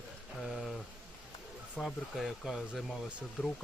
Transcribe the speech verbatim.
фабрика, яка займалася друком.